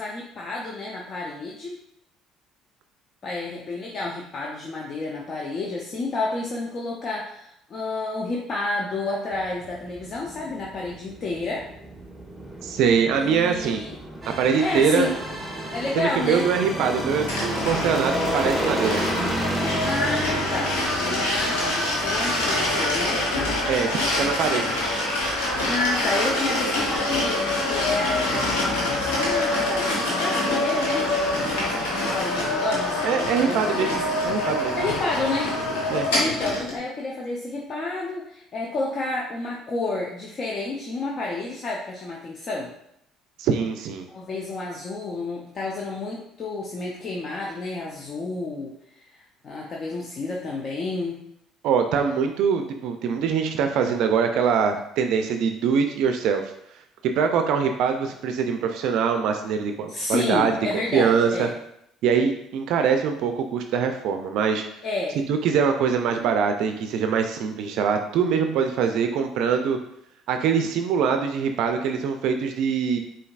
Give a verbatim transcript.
Está ripado, né, na parede. É bem legal, ripado de madeira na parede, assim. Tava pensando em colocar uh, um ripado atrás da televisão, sabe? Na parede inteira. Sei, a minha é assim, a parede é, inteira. Sim. É legal. Sendo que o meu não é ripado, o meu é porcelanato com parede de madeira. Ah, tá. É, fica na parede. Ah, tá. Eu tinha visto. É, é ripado mesmo. É ripado mesmo. É ripado, né? É. Então, aí eu queria fazer esse ripado, é, colocar uma cor diferente em uma parede, sabe? Pra chamar atenção. Sim, sim. Talvez um azul, tá usando muito cimento queimado, né? Azul, ah, talvez um cinza também. Ó, tá muito, tipo, tem muita gente que tá fazendo agora aquela tendência de do it yourself. Porque para colocar um ripado você precisa de um profissional, um marceneiro de qualidade, Sim, de é confiança. Verdade, é. E aí encarece um pouco o custo da reforma. Mas é. se tu quiser uma coisa mais barata e que seja mais simples de instalar, tu mesmo pode fazer comprando aqueles simulados de ripado que eles são feitos de